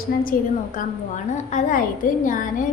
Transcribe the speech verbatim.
ചെയ്ത് നോക്കാൻ പോവാണ്. അതായത് ഞാൻ